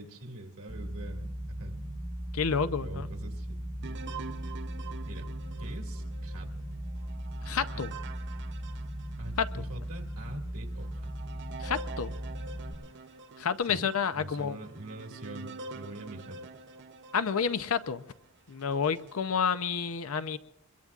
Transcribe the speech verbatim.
Chile, ¿sabes? O sea, qué loco, ¿no? Cosas chidas. Mira, ¿qué es jato? Jato. Jato. J A T O. Jato. Jato me suena a como... Una, una oración, me voy a mi jato. Ah, me voy a mi jato. Me voy como a mi... a mi